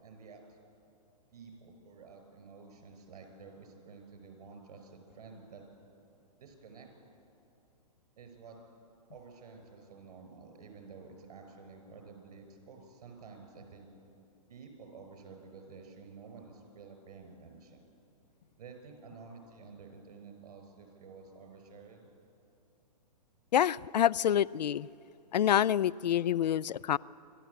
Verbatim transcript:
and the people pour out emotions like they're whispering to the one trusted friend. That disconnect is what oversharing feels so normal, even though it's actually incredibly exposed. Sometimes I think people overshare because they assume no one is really paying attention. Do you think anonymity on the internet also fuels oversharing? Yeah, absolutely. Anonymity removes account.